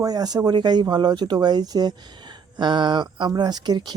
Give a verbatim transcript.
সবাই আশা করি গাইজ ভালো আছো। তো গাইজ আমরা আজকের